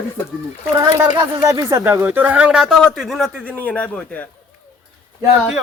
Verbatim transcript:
বিচার দিমু তোর হাঙ্গার কাছে যা বিচার দাও তোর হাঙ্গা তো প্রতিদিন প্রতিদিন নিয়ে নাই বইতে